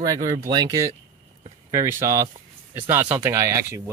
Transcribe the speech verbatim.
Regular blanket, very soft. It's not something I actually will